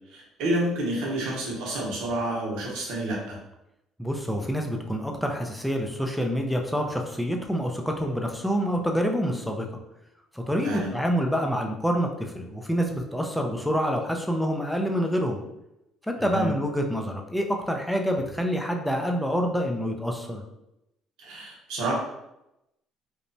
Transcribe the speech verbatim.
إيه اللي ممكن يخلّي شخص يتأثّر بسرعة وشخص تاني لأ؟ بُص، هو في ناس بتكون أكتر حساسية للسوشيال ميديا بسبب شخصيتهم أو ثقتهم بنفسهم أو تجاربهم السابقة، فطريقة فعلًا. التعامل بقى مع المقارنة بتفرق، وفي ناس بتتأثر بسرعة لو حسوا إنهم أقل من غيرهم، فأنت بقى اهم. من وجهة نظرك إيه أكتر حاجة بتخلي حد أقل عرضة إنه يتأثر؟ بصراحة